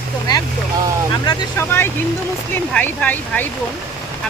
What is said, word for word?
একদম একদম আমরা যে সবাই হিন্দু মুসলিম ভাই ভাই ভাই বোন,